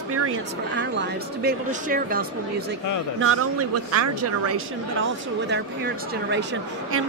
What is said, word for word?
experience for our lives to be able to share gospel music, oh, not only with our generation, but also with our parents' generation. And